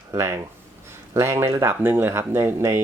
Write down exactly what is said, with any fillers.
แรงแรงในระดับหนึ่งเลยครับในใน